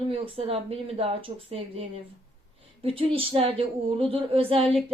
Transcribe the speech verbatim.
Yoksa Rabbini mi daha çok sevdiğini? Bütün işlerde uğurludur. Özellikle